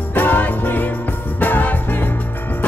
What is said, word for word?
(no speech)